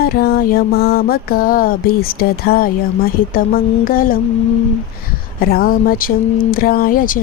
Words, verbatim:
राय मामकाभीष्टदाय महितमङ्गलं रामचन्द्राय